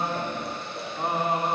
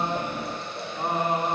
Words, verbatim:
Uh,